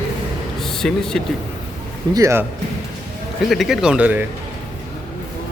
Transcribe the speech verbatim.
Cine city இங்கேயா? எங்கே ticket Gounder?